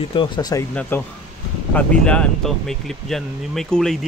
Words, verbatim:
Dito sa side na to, kabilaan to, may clip dyan, may kulay dito.